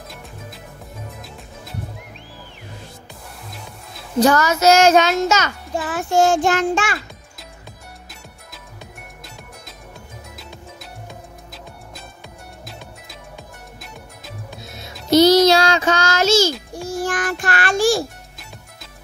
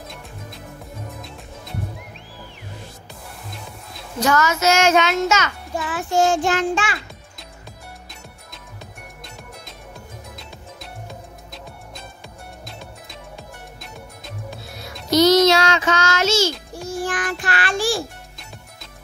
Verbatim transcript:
झ से झंडा, झ से झंडा। इया खाली, इया खाली।